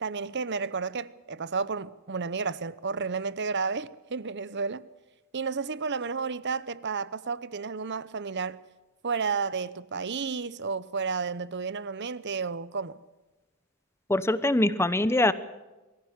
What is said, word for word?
También es que me recuerdo que he pasado por una migración horriblemente grave en Venezuela. Y no sé si por lo menos ahorita te pa- ha pasado que tienes algo más familiar fuera de tu país o fuera de donde tú vives normalmente o cómo. Por suerte en mi familia